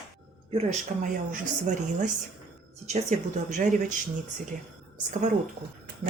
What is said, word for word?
Пюрешка моя уже сварилась. Сейчас я буду обжаривать шницели. В сковородку